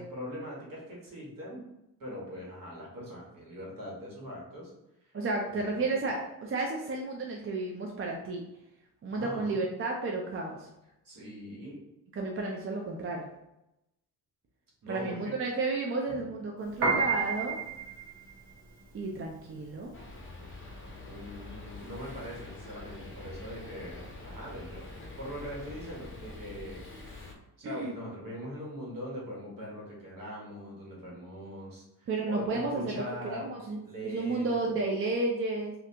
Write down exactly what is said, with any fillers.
problemáticas que existen, pero pues ajá, las personas tienen libertad de sus actos. O sea, te Eh, refieres a, o sea, ese es el mundo en el que vivimos para ti. Un mundo con ajá, libertad, pero caos. sí, En cambio, para mí es lo contrario. Para no, mí el mundo en porque el que vivimos es un mundo controlado y tranquilo. mm, no me parece precisamente por eso de que, ajá, de que- por lo que le estoy diciendo, de que, o sea, nosotros vivimos en un mundo donde podemos ver lo que queramos, donde podemos Pero no o- podemos hacer lo que escuchar, queremos. Es un mundo leer. donde hay leyes,